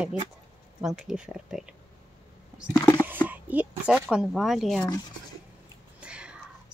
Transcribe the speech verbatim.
від Van Cleef і Arpels. І це конвалія